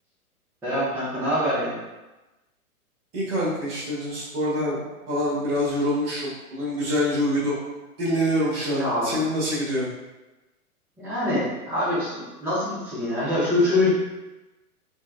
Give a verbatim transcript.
Serap kanka ne haber ya? İyi kanka işte dün spordan falan biraz yorulmuşum. Bugün güzelce uyudum. Dinleniyorum şu an. Ya Senin nasıl gidiyor? yani abi nasıl gitsin ya? Ya şu şu